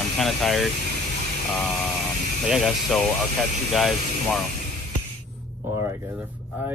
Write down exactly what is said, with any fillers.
I'm kind of tired. Um, but yeah, guys, so I'll catch you guys tomorrow. All right, guys. I